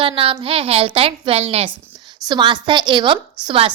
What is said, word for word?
का नाम है हेल्थ एंड वेलनेस, स्वास्थ्य एवं स्वास्थ्य